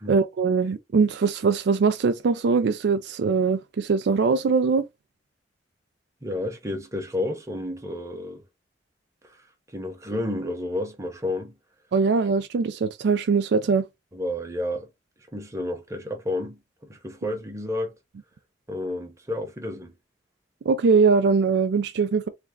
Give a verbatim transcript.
Äh, Mhm. und was, was, was machst du jetzt noch so? Gehst du jetzt, äh, gehst du jetzt noch raus oder so? Ja, ich gehe jetzt gleich raus und äh, gehe noch grillen oder sowas. Mal schauen. Oh ja, ja, stimmt, ist ja total schönes Wetter. Aber ja, ich müsste dann auch gleich abhauen. Hab mich gefreut, wie gesagt. Und ja, auf Wiedersehen. Okay, ja, dann äh, wünsche ich dir auf jeden Fall